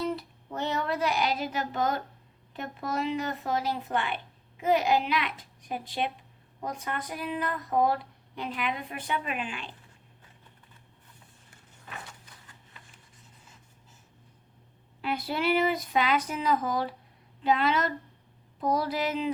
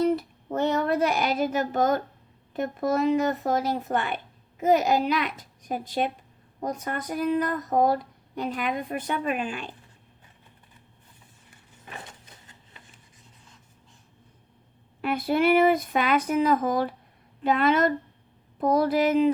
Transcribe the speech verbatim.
leaned way over the edge of the boat to pull in the floating fly. Good, a nut, said Chip. We'll toss it in the hold and have it for supper tonight. As soon as it was fast in the hold, Donald pulled in